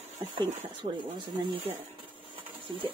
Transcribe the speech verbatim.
I think that's what it was, and then you get so you get